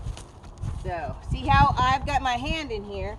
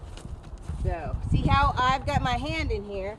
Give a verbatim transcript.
So, see how I've got my hand in here?